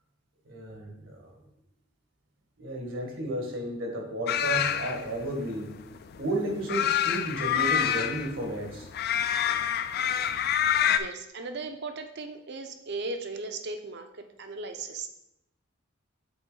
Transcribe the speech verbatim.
And uh, yeah, exactly. You are saying that the podcasts are evergreen. Old episodes keep generating revenue from ads. Yes, another important thing is a real estate market analysis.